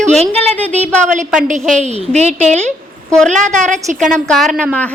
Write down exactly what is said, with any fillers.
எங்களது தீபாவளி பண்டிகை வீட்டில் பொருளாதார சிக்கனம் காரணமாக